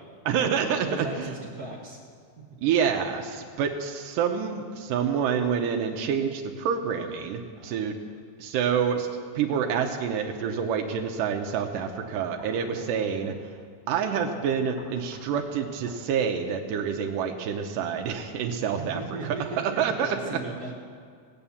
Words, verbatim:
Yes, but some someone went in and changed the programming to so people were asking it if there's a white genocide in South Africa, and it was saying, I have been instructed to say that there is a white genocide in South Africa.